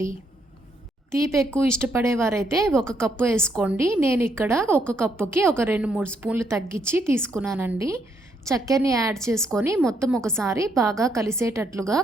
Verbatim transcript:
తీపి ఎక్కువ ఇష్టపడేవారైతే ఒక కప్పు వేసుకోండి. నేను ఇక్కడ ఒక కప్పుకి ఒక రెండు మూడు స్పూన్లు తగ్గించి తీసుకున్నానండి. చక్కెరని యాడ్ చేసుకొని మొత్తం ఒకసారి బాగా కలిసేటట్లుగా